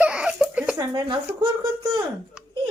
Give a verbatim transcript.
Kız sen beni nasıl korkuttun?